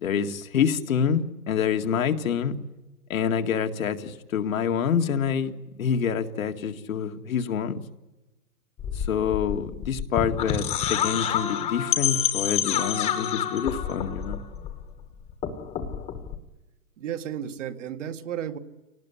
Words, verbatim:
There is his team and there is my team, and I get attached to my ones and I he get attached to his ones. So this part where the game can be different for everyone, I think it's really fun, you know. Yes, I understand, and that's what I